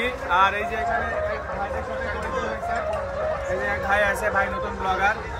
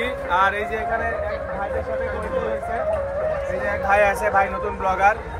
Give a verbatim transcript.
আর এই যে এখানে ভাইদের সাথে পরিচয় হয়েছে, এই যে এক ভাই আছে, ভাই নতুন ব্লগার।